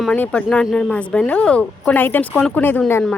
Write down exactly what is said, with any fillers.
Money ఇప్పటి నుండి అంటున్నారు మా హస్బెండ్. కొన్ని ఐటమ్స్ కొనుక్కునేది ఉండే అనమాట.